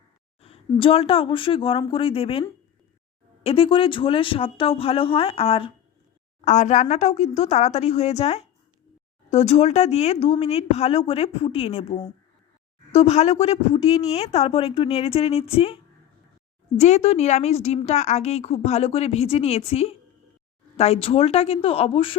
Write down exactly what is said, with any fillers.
জলটা অবশ্যই গরম করেই দেবেন, এতে করে ঝোলের স্বাদটাও ভালো হয় আর আর রান্নাটাও কিন্তু তাড়াতাড়ি হয়ে যায়। তো ঝোলটা দিয়ে দু মিনিট ভালো করে ফুটিয়ে নেব। তো ভালো করে ফুটিয়ে নিয়ে তারপর একটু নেড়ে চেড়ে নিচ্ছি। যেহেতু নিরামিষ ডিমটা আগেই খুব ভালো করে ভেজে নিয়েছি, তাই ঝোলটা কিন্তু অবশ্যই